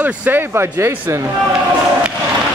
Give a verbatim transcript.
Another save by Jason.